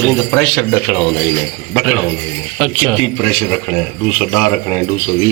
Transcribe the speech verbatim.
इनका प्रेशर रखना होना इन्हें रखना होना इन्हें कितनी प्रेशर रखना है दो सौ दस रखना है दो सौ बीस